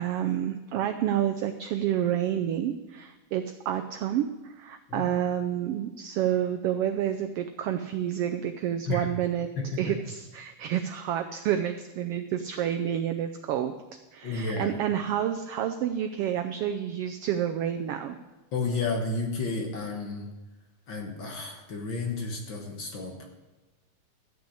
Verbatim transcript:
Um, right now it's actually raining. It's autumn. Um, so the weather is a bit confusing because one minute it's it's hot, the next minute it's raining and it's cold. And Yeah. and how's how's the U K? I'm sure you're used to the rain now. Oh yeah, the U K. Um, and ah, the rain just doesn't stop.